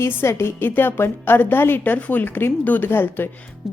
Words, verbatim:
साठी इथे आपण अर्धा लिटर फुल क्रीम दूध घालतोय।